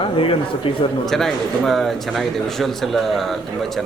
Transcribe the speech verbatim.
ಹೇಗೆ ಅನಿಸ್ತು ಟೀಸರ್ ನೋಡಿ? ಚೆನ್ನಾಗಿದೆ, ತುಂಬ ಚೆನ್ನಾಗಿದೆ. ವಿಜುವಲ್ಸ್ ಎಲ್ಲ ತುಂಬ ಚೆನ್ನಾಗಿದೆ.